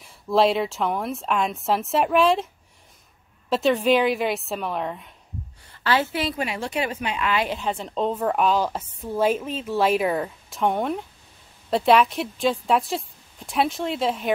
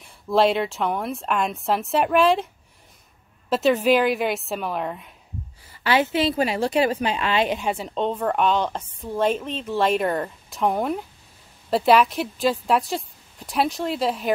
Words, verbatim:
lighter tones on Sunset Red, but they're very, very similar. I think when I look at it with my eye, it has an overall a slightly lighter tone, but that could just, that's just potentially the hair